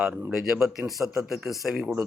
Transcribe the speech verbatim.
அவருடைய ஜெபத்தின் சத்தத்துக்கு செவி கொடு.